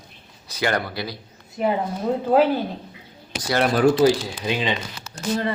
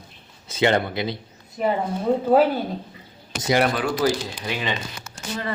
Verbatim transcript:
શિયાળામાં કે નહીં? શિયાળામાં ઋતુ હોય ને, શિયાળામાં ઋતુ હોય છે રીંગણાની. રીંગણા